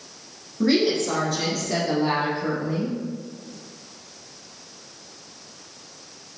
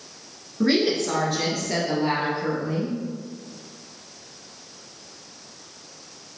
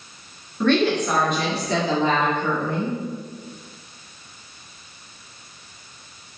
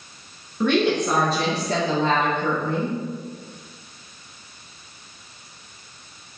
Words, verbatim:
"Read it, sergeant," said the latter curtly.